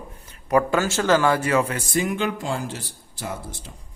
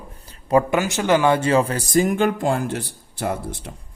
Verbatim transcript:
potential energy of a single point charge system.